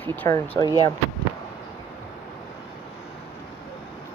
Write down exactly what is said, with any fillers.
if you turn, so yeah.